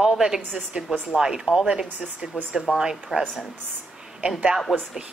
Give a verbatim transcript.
All that existed was light. All that existed was divine presence. And that was the